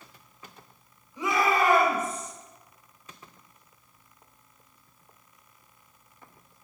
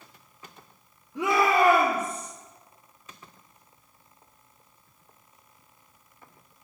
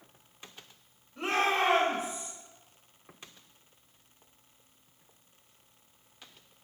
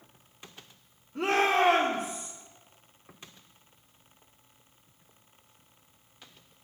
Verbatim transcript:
(no speech)